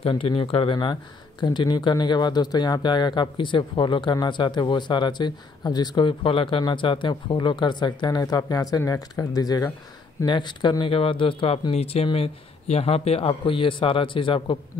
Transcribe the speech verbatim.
Continue कर देना है। कंटिन्यू करने के बाद दोस्तों यहाँ पे आएगा कि आप किसे फॉलो करना चाहते हो वो सारा चीज़। आप जिसको भी फॉलो करना चाहते हैं फॉलो कर सकते हैं, नहीं तो आप यहाँ से नेक्स्ट कर दीजिएगा। नेक्स्ट करने के बाद दोस्तों आप नीचे में यहाँ पे आपको ये सारा चीज़ आपको